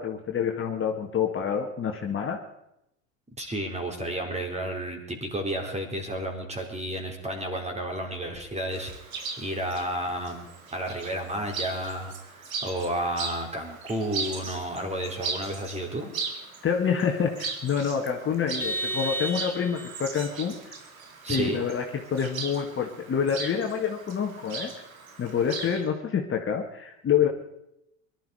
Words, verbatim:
¿Te gustaría viajar a un lado con todo pagado? ¿Una semana? Sí, me gustaría, hombre, claro, el típico viaje que se habla mucho aquí en España cuando acabas la universidad es ir a, a la Ribera Maya o a Cancún o algo de eso. ¿Alguna vez has ido tú? También- No, no, a Cancún no he ido. Te- Como tengo una prima que fue a Cancún y la Sí. verdad es que la historia es muy fuerte. Lo de la Riviera Maya no conozco, ¿eh? ¿Me podrías creer? No sé si está acá. Lo de